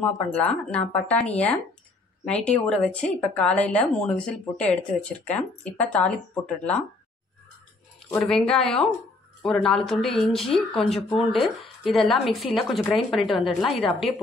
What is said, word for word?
பண்ணலாம். நான் பட்டாணியை நைட்டே ஊற வச்சு இப்போ காலையில் மூணு விசில் போட்டு எடுத்து வச்சுருக்கேன். இப்போ தாளிப்பு போட்டுடலாம். ஒரு வெங்காயம், ஒரு நாலு துண்டு இஞ்சி, கொஞ்சம் பூண்டு, இதெல்லாம் மிக்சியில் கொஞ்சம் கிரைண்ட் பண்ணிட்டு வந்துடலாம். இதை அப்படியே